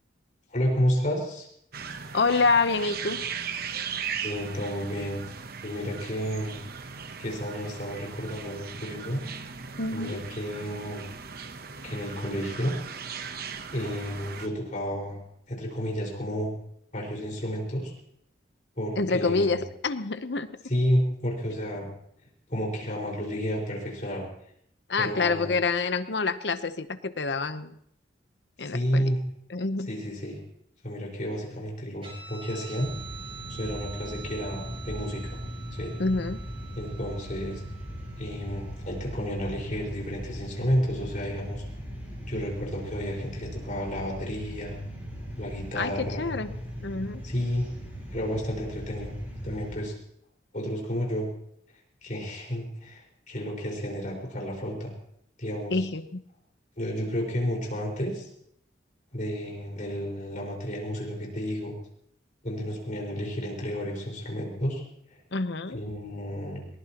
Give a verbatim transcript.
Hola, ¿cómo estás? Hola, bien, ¿y tú? Bien, todo muy bien. Pues mira que, que esta mañana estaba recordando algo curioso. Y Ujú. mira que, que en el colegio eh, yo tocaba, entre comillas, como varios instrumentos, Entre comillas. porque sí, porque, o sea, como que jamás los llegué a perfeccionar. Ah, claro, porque Pero eran, eran como las clasecitas que te daban en la escuela. sí, Ujú. sí, sí, sí. O sea, mira que básicamente lo, lo que hacían, o sea, era una clase que era de música, ¿sí? Ujú. Entonces, em, ahí te ponían a elegir diferentes instrumentos. O sea, digamos, yo recuerdo que había gente que tocaba la batería, la Ay, qué guitarra. chévere. Ujú. Sí, era bastante entretenido. También, pues, otros como yo, que, que lo que hacían era tocar la flauta. Digamos, Ije. yo, yo creo que mucho antes de, de la materia de música que te digo, donde nos ponían a elegir entre varios instrumentos. Ajá.